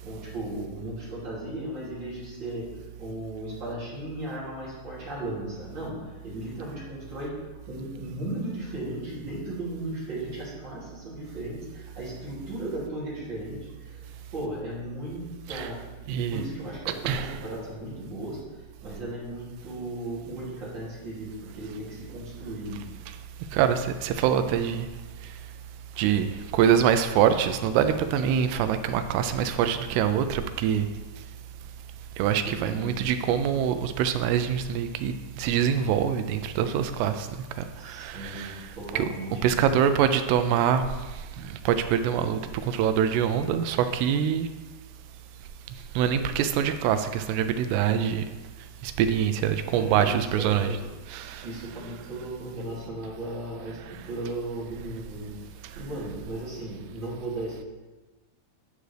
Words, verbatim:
um tipo, um mundo de fantasia, mas em vez de ser o espadachim, a arma mais forte é a lança. Não, ele literalmente constrói um, um mundo diferente, dentro do mundo diferente, as classes são diferentes, a estrutura da torre é diferente. Pô, é muita... E... Por isso que eu acho que as temporadas são muito boas, mas ela é muito única até nesse quesito, porque ele tem que se construir. Cara, você falou até de, de coisas mais fortes, não dá nem pra também falar que uma classe é mais forte do que a outra, porque eu acho que vai muito de como os personagens meio que se desenvolvem dentro das suas classes, né, cara? Porque o, o pescador pode tomar, pode perder uma luta pro controlador de onda, só que não é nem por questão de classe, é questão de habilidade, experiência de combate dos personagens. Isso tá muito relacionado à estrutura do humano, mas assim, não vou dar isso.